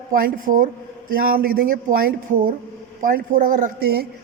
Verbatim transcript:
Point four, तो यहाँ हम लिख देंगे पॉइंट फोर। पॉइंट फोर अगर रखते हैं